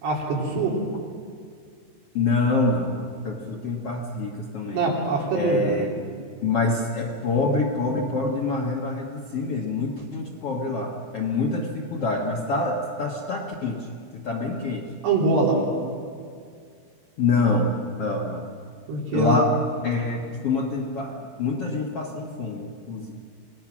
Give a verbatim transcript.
África do Sul? Não, África do Sul tem partes ricas também. Não, África do É, mas é pobre, pobre, pobre de maré, maré de si mesmo. Muito, muito pobre lá. É muita dificuldade, mas tá, tá, tá quente. Você tá bem quente. Angola. Não, não. Porque Lá é, costuma ter pa- muita gente passando fome, inclusive.